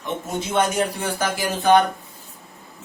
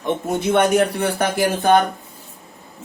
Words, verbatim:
अब पूंजीवादी अर्थव्यवस्था के अनुसार